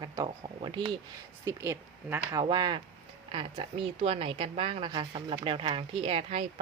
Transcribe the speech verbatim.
กันต่อของวันที่สิบเอ็ดนะคะว่าอาจจะมีตัวไหนกันบ้างนะคะสำหรับแนวทางที่แอดให้